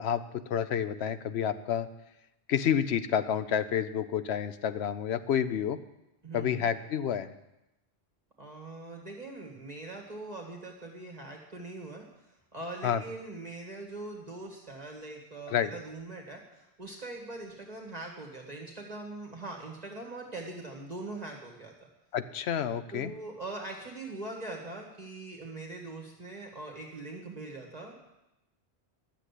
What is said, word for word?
आप थोड़ा-सा ये बताएँ कभी आपका किसी भी चीज़ का अकाउंट चाहे फ़ेसबुक हो, चाहे इंस्टाग्राम हो या कोई भी हो, कभी हुँ। हैक भी हुआ है? अ, देखिए मेरा तो अभी तक कभी हैक तो नहीं हुआ है। अ, हाँ, लेकिन मेरे जो दोस्त है लाइक राइट। मेरा रूममेट है, उसका एक बार इंस्टाग्राम हैक हो गया था। इंस्टाग्राम हाँ, इंस्टाग्राम और टेलीग्राम दोनों हैक हो गया था। अच्छा, ओके। तो अ, एक्चुअली हुआ क्या था कि मेरे दोस्त ने अ, एक लिंक भेजा था